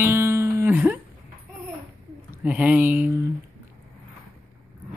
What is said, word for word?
Hey.